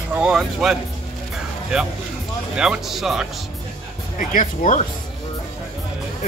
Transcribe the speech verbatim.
Oh, I'm sweating. Yep. Now it sucks. It gets worse.